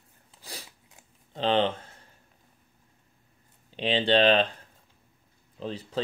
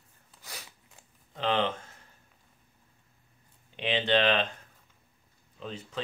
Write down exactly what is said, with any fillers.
Oh. And, uh, all these places.